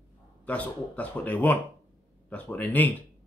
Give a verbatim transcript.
That's what, that's what they want. That's what they need.